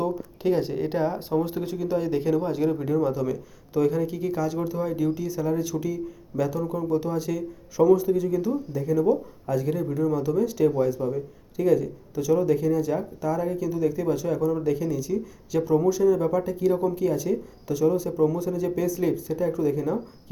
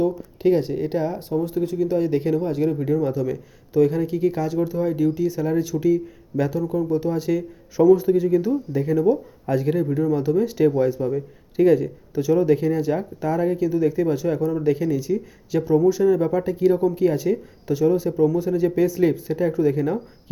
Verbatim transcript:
তো ঠিক আছে, এটা সমস্ত কিছু কিন্তু আজ দেখে নেবো আজকের ভিডিওর মাধ্যমে। তো এখানে কি কি কাজ করতে হয়, ডিউটি, স্যালারি, ছুটি, বেতন কোন কত আছে, সমস্ত কিছু কিন্তু দেখে নেবো আজকের ভিডিওর মাধ্যমে স্টেপ ওয়াইজভাবে। ঠিক আছে, তো চলো দেখে নেওয়া যাক। তার আগে কিন্তু দেখতেই পাচ্ছ এখন আমরা দেখে নিয়েছি যে প্রমোশনের ব্যাপারটা কীরকম কী আছে। তো চলো সে প্রমোশনের যে পে স্লিপ সেটা একটু দেখে নাও।